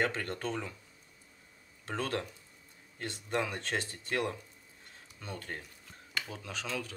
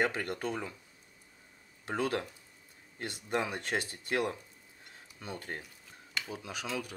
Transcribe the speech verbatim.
Я приготовлю блюдо из данной части тела нутрии. Вот наша нутрия.